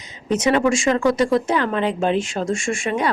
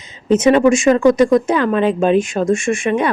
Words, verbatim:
বিছানা পরিষ্কার করতে করতে আমার এক বাড়ির সদস্যর সঙ্গে